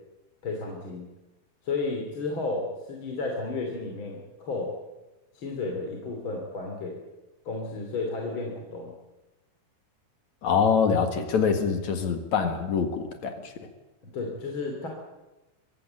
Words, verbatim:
赔偿金，所以之后司机再从月薪里面扣薪水的一部分还给公司，所以他就变股东。哦，了解，就类似就是半入股的感觉。对，就是他